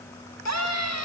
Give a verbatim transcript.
(no speech)